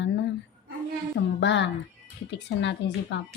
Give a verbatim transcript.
Ano? Tumbang. Titiksan natin si Papa.